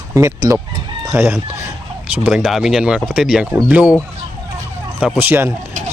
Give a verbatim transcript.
meatloaf. Ayan. Sobrang dami niyan mga kapatid. Yung blue. Tapos yan.